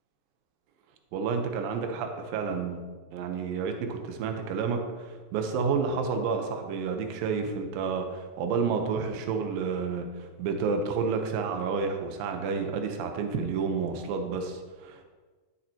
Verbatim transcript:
والله انت كان عندك حق فعلا، يعني يا ريتني كنت سمعت كلامك. بس اهو اللي حصل بقى يا صاحبي، اديك شايف انت. عقبال ما تروح الشغل آه، بت- بتاخد لك ساعة رايح وساعة جاي، ادي ساعتين في اليوم مواصلات بس.